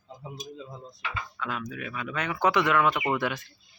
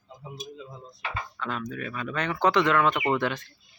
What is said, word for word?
আলহামদুলিল্লাহ ভালো আছি। আলহামদুলিল্লাহ ভালো। ভাই এখন কত জোড়ার মতো কবুতর আছে?